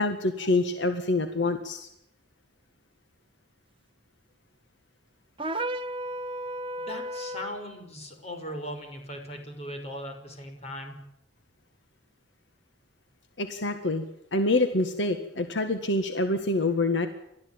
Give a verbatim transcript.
have to change everything at once. That sounds overwhelming if I try to do it all at the same time. Exactly. I made a mistake. I tried to change everything overnight